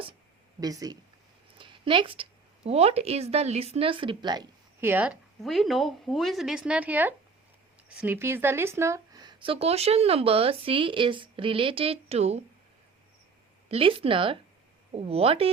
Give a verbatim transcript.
keeps busy. Next, what is the listener's reply? Here we know who is listener here. Snippy is the listener. So question number C is related to listener. What is